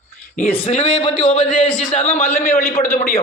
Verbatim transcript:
நீ சிலுவையை பற்றி உபதேசித்தாலும் வல்லமையை வெளிப்படுத்த முடியும்.